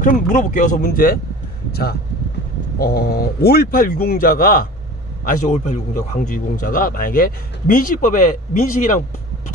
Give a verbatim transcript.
그럼 물어볼게요. 어서 문제. 자, 어, 오일팔 유공자가 아시죠? 오일팔 유공자, 광주 유공자가 만약에 민식법에 민식이랑